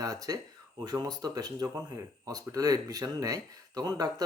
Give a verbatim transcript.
আছে ওই সমস্ত পেশেন্ট যখন হসপিটালে অ্যাডমিশন নেয় তখন ডাক্তার